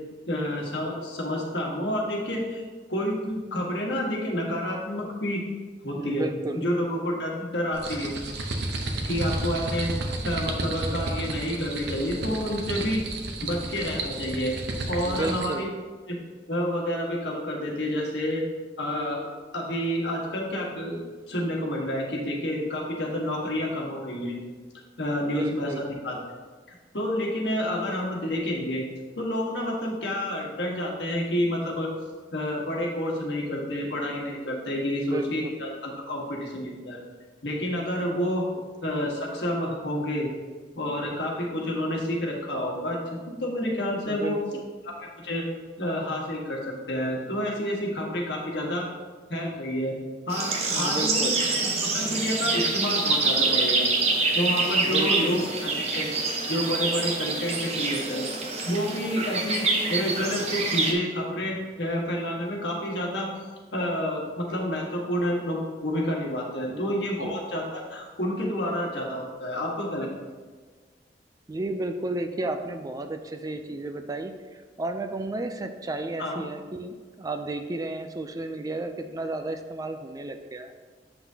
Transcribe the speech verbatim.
अ, स समझता हूँ और देखिए कोई खबरें ना देखिए नकारात्मक भी होती है, बिल्कुल। जो लोगों को डर डराती है कि आपको ऐसे अ, मतलब कार्य नहीं करने चाहिए, तो उनसे भी बच के रहना चाहिए और बिल्कुल। हमारी अ, वगैरह भी कम कर देती है। जैसे अ, अभी आजकल क्या क सुनने को मिल रहा है कि देखिए काफ़ी ज़्यादा नौकरियाँ कम हो रही हैं। अ, न्यूज़ में ऐसा बिल्कुल। दिखाते हैं। तो लेकिन अगर हम देखेंगे तो लोग ना मतलब क्या डर जाते हैं कि मतलब अ, बड़े कोर्स नहीं करते, पढ़ाई नहीं करते, यही सोच के बिल्कुल। कि आजकल तो कॉम्पिटिशन इतना है। लेकिन अगर वो अ, सक्षम होंगे और काफ़ी कुछ उन्होंने सीख रखा होगा, च तो मेरे ख्याल से वो बिल्कुल। काफ़ी कुछ अ, हासिल कर सकते हैं। तो ऐसी-ऐसी खबरें काफ़ी ज़्यादा फैल रही है। हाल हाल ही में बिल्कुल। सोशल मीडिया का इस्तेमाल बहुत ज़्यादा बढ़ेगा। तो वहाँ पर जो लोग बिल्कुल। रहेंगे, जो बड़े-बड़े कंटेंट क्रिएटर, वो भी ऐसी अ, गलत चीज़ें, खबरें अ, फैलाने में काफ़ी ज़्यादा अ, मतलब महत्वपूर्ण भ भूमिका निभाते हैं। तो ये बिल्कुल। बहुत ज़्यादा उनके द्वारा ज़्यादा होता है। आपको क्या लगता है? जी, बिल्कुल देखिए आपने बहुत अच्छे से ये चीज़ें बताई और मैं कहूँगा ये सच्चाई हाँ, ऐसी है कि आप देख ही रहे हैं सोशल मीडिया का कितना ज़्यादा इस्तेमाल होने लग गया है।